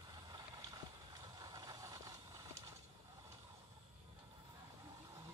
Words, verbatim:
(no speech)